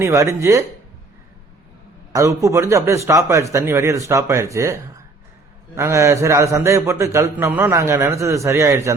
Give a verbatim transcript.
தண்ணி வடிஞ்சு அது உப்பு படிஞ்சு அப்படியே ஸ்டாப் ஆயிடுச்சு, தண்ணி வடிகிறது ஸ்டாப் ஆயிடுச்சு. நாங்கள் சரி அதை சந்தேகப்பட்டு கழட்டினோம்னா நாங்கள் நினச்சது சரியாயிடுச்சு.